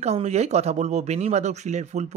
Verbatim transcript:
অনুযায়ী কথা বলবো। বেনি মাধব শীলের ফুল